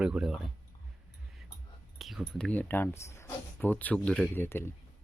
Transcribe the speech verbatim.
ঘুরে বেড়ায়। কী করবো দেখি, ডান্স বহুত সুখ ধরে গেছে তেল।